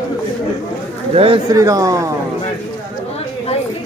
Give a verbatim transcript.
Jai Shri Ram.